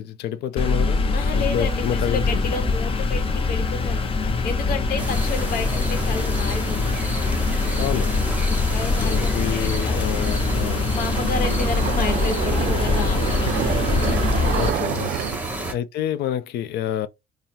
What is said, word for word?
ఇది చెడిపోతాయేమో గదా! అహా! లేదండి. దుమ్ము చక్కగా తగిలితే. గట్టిగా మోటర్ పెట్టి పెడుతున్నాను. ఎందుకంటే పచ్చళ్ళు బయటుంటే చాలా మాడిపోతాయి. అవును. అవి ఇది మాడిపోకుండా ఉండాలి. ఆహ్, ఆ! మా అమ్మగారైతే గనక మా ఇంట్లో ఇప్పటికి నూనె రాకుండా చేస్తారు. ఓకే. అయితే మనకి ఆహ్